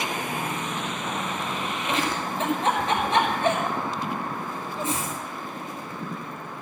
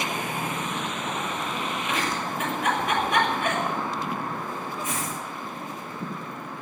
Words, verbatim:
(no speech)